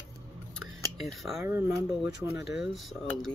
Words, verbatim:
If I remember which one it is, I'll leave